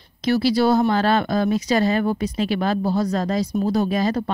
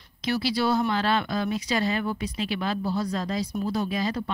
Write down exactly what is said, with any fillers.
क्योंकि जो हमारा मिक्सचर है वो पिसने के बाद बहुत ज़्यादा स्मूथ हो गया है, तो